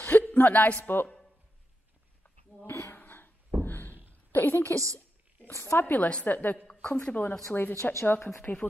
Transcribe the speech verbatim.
Not nice, but... Don't you think it's fabulous that they're comfortable enough to leave the church open for people